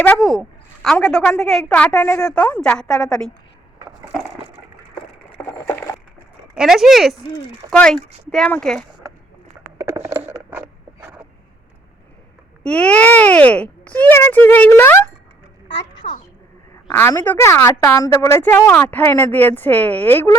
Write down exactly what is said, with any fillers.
এ বাবু আমাকে দোকান থেকে একটু আটা এনে দে তো, যা তাড়াতাড়ি। এনেছিস? কই দে আমাকে। এ কি এনেছিস এইগুলো? আটা। আমি তোকে আটা আনতে বলেছি, ও আটা এনে দিয়েছে। এইগুলো